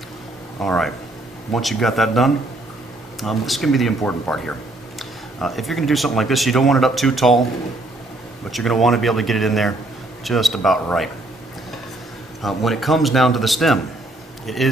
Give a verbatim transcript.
All right, once you've got that done, um, this can be the important part here. Uh, if you're going to do something like this, you don't want it up too tall, but you're going to want to be able to get it in there just about right. Uh, when it comes down to the stem, it is